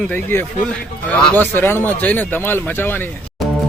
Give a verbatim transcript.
થઈ ગઈ ફૂલ. હવે બસ રણમાં જઈને ધમાલ મચાવવાની.